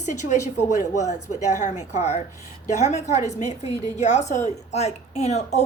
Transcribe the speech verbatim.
situation for what it was with that hermit card. The hermit card is meant for you to, you're also like in an